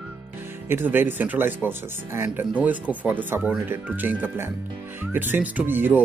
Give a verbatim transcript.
It is a very centralized process and no scope for the subordinated to change the plan. It seems to be zero